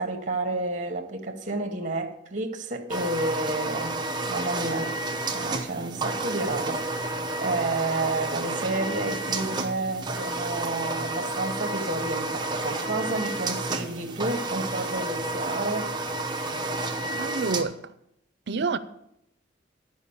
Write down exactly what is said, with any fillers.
caricare l'applicazione di Netflix e mamma mia, c'era un sacco di roba. Eh, le serie, i film sono abbastanza disorientate. Cosa mi consigli tu? Cosa devo fare? Allora, io